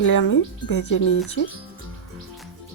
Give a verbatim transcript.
আমি ভেজে নিয়েছি।